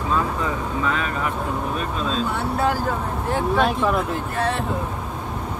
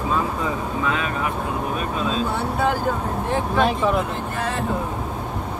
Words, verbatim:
मान तो नया घाट पर होवे करे अंदर जो देख नहीं करो दे जय हो।